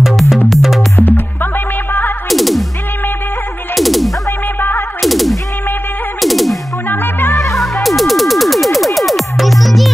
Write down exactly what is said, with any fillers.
(no speech)